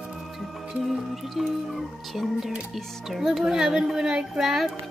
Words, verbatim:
Kinder Easter. Look what happened when I cracked.